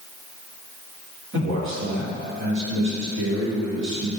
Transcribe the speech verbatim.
And what's that? Asked Missus Gary with a